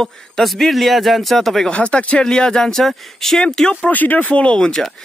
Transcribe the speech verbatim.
तस्बिर लिया जान्छ, तपाईको हस्ताक्षर लिया जान्छ, सेम त्यो प्रोसिडर फलो हुन्छ।